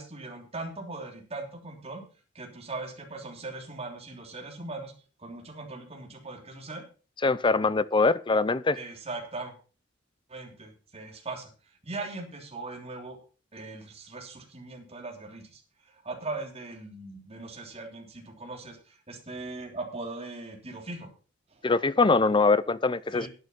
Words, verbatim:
tuvieron tanto poder y tanto control que tú sabes que pues son seres humanos, y los seres humanos con mucho control y con mucho poder, ¿qué sucede? Se enferman de poder, claramente. Exactamente, se desfasan. Y ahí empezó de nuevo el resurgimiento de las guerrillas a través de, de no sé si alguien, si tú conoces este apodo de tiro fijo. ¿Tiro fijo? No, no, no, a ver, cuéntame qué es eso. Sí.